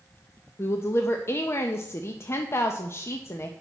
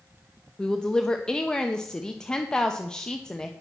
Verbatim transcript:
We will deliver anywhere in the city ten thousand sheets and a